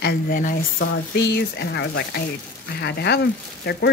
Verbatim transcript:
And then I saw these and I was like, I, I had to have them. They're gorgeous.